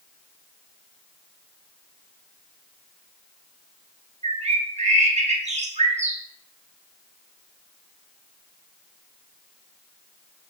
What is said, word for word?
(no speech)